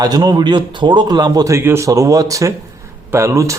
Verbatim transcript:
આજનો વિડીયો થોડોક લાંબો થઈ ગયો, શરૂઆત છે, પહેલું જ